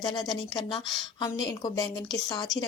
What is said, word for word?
ज़्यादा नहीं करना, हमने इनको बैंगन के साथ ही